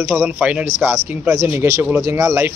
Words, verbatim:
Thousand five hundred इसका asking price है, negotiable हो जाएगा। लाइफ